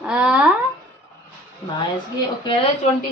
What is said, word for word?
Nah, S G okay, twenty.